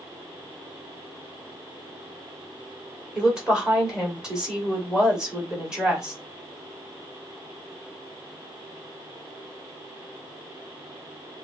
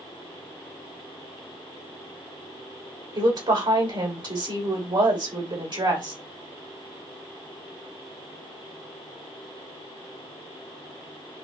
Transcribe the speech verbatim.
He looked behind him to see who it was who had been addressed.